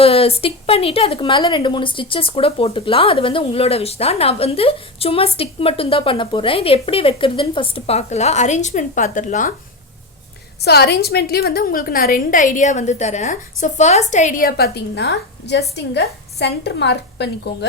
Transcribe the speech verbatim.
Stick பண்ணிவிட்டு அதுக்கு மேலே ரெண்டு மூணு ஸ்டிச்சஸ் கூட போட்டுக்கலாம். அது வந்து உங்களோட விஷ் தான். நான் வந்து சும்மா ஸ்டிக் மட்டும்தான் பண்ண போகிறேன். இது எப்படி வைக்கிறதுன்னு ஃபஸ்ட்டு பார்க்கலாம். அரேஞ்ச்மெண்ட் பார்த்துடலாம். ஸோ அரேஞ்ச்மெண்ட்லேயும் வந்து உங்களுக்கு நான் ரெண்டு ஐடியா வந்து தரேன். ஸோ ஃபர்ஸ்ட் ஐடியா பார்த்தீங்கன்னா ஜஸ்ட் இங்கே சென்டர் மார்க் பண்ணிக்கோங்க.